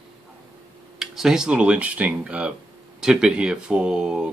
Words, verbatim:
So here's a little interesting uh, tidbit here for